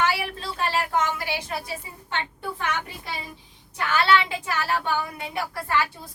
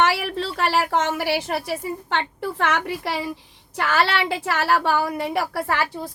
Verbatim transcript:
Royal blue colour combination వచ్చేసింది, పట్టు fabric చాలా అంటే చాలా బాగుందండి. ఒక్కసారి చూసి